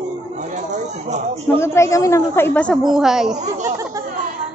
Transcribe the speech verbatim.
Mag-try kami ng kakaiba sa buhay.